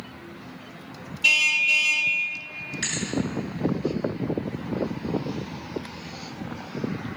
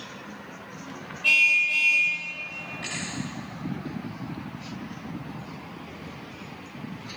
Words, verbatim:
(no speech)